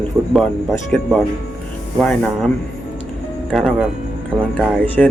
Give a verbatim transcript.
ฟุตบอลบาสเกตบอลว่ายน้ำการออกกำลังกายเช่น